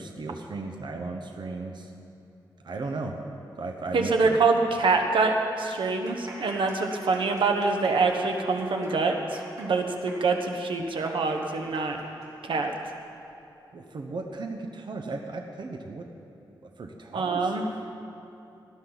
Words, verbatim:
steel strings, nylon strings. I don't know. I, I okay, so they're called catgut strings, and that's what's funny about it is they actually come from guts, but it's the guts of sheep or hogs and not cats. Well, for what kind of guitars? I I play guitar. What, what for guitars? Um.